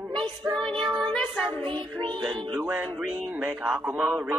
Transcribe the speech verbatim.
Makes blue and yellow and they're suddenly green. Then blue and green make aquamarine.